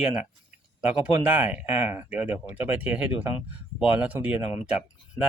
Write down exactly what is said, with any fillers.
เรียนอ่ะเราก็พ่นได้อ่าเดี๋ยวเดี๋ยวผมจะไปเทสให้ดูทั้งบอลและทุเรียนนะมันจับได้